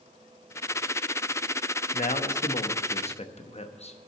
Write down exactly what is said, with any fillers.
Now is the moment to expect the whips.